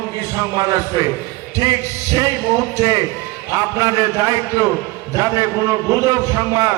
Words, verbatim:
কি সংবাদ আসবে, ঠিক সেই মুহূর্তে আপনাদের দায়িত্ব যাতে কোনো গুজব সংবাদ